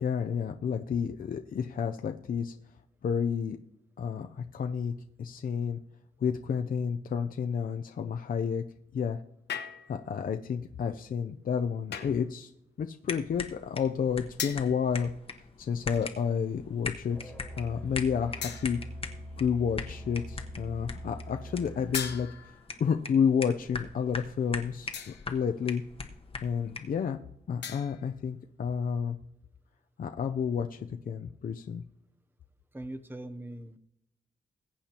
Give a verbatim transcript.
Yeah, yeah, like the it has like this very uh, iconic scene with Quentin Tarantino and Salma Hayek. Yeah, I, I I think I've seen that one. I- It's it's pretty good, although it's been a while since I, I watched it. Uh, maybe I have to rewatch it. Uh, I, actually, I've been like rewatching a lot of films lately, and yeah, I, I, I think. Uh, I, I will watch it again pretty soon. Can you tell me